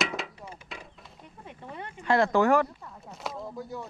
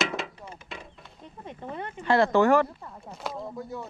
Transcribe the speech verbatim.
Hay là tối hơn?